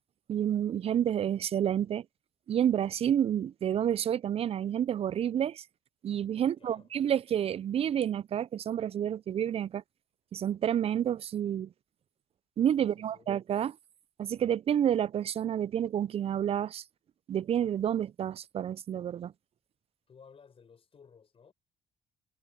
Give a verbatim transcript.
y mm, gente excelente. Y en Brasil, de donde soy también, hay gente horribles y gente horribles que viven acá, que son brasileños que viven acá, que son tremendos y ni deberían estar acá. Así que depende de la persona, depende con quién hablas, depende de dónde estás, para decir la verdad. Tú hablas de los turros, ¿no?